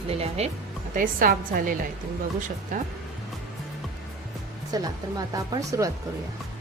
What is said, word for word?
घेतलेले आहे. आता हे साफ झालेलं आहे, तुम्ही बघू शकता. चला तर मग आता आपण सुरुवात करूया.